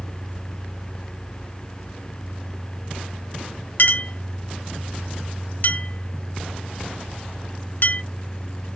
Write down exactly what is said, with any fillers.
(no speech)